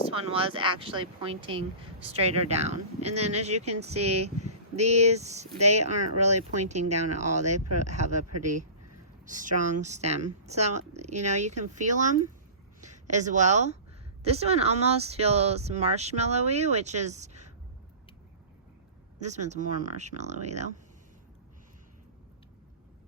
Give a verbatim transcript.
This one was actually pointing straighter down. And then as you can see, these, they aren't really pointing down at all. They have a pretty strong stem. So, you know, you can feel them as well. This one almost feels marshmallowy, which is, this one's more marshmallowy though.